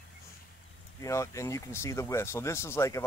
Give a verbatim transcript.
you know, and you can see the width. So this is like about